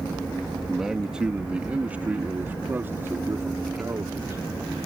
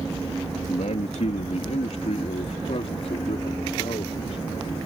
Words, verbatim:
The magnitude of the industry is dozens of different thousands.